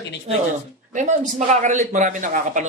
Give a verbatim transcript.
Kinexplain uh, may mga mas makaka-relate, marami nakakapanood.